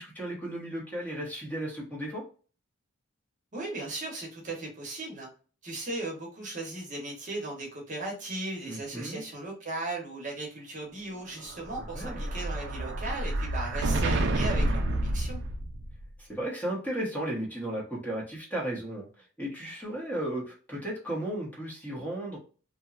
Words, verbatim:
soutient l'économie locale et reste fidèle à ce qu'on défend? Oui, bien sûr, c'est tout à fait possible, hein. Tu sais, euh, beaucoup choisissent des métiers dans des coopératives, des Mhm. associations locales ou l'agriculture bio, justement pour Ouais. s'impliquer dans la vie locale et puis bah, rester alignés avec leurs convictions. C'est vrai que c'est intéressant les métiers dans la coopérative, tu as raison. Et tu saurais, heu, peut-être comment on peut s'y rendre?